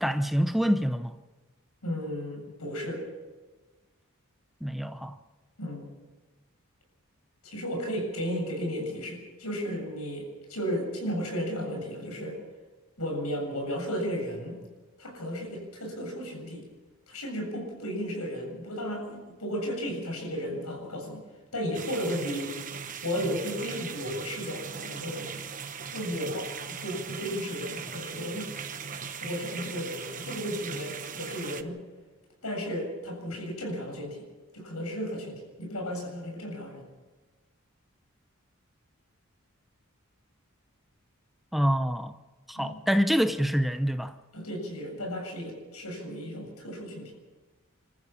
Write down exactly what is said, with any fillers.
感情出问题了吗？嗯，不是。没有哈。嗯，其实我可以给你给给你一点提示，就是你就是经常会出现这样的问题啊，就是我描我描述的这个人，他可能是一个特特殊群体，他甚至不不一定是个人，不过当然，不过这这一题他是一个人啊，我告诉你，但以后的问题，我有一个例子，我试着把它说出来，就是我不不一定是人，我可能是不一定是人，我是人，但是他不是一个正常群体。就可能是任何群体，你不要把它想象成一个正常人。哦，好，但是这个题是人，对吧？啊，对，这个人，但他是一个是属于一种特殊群体。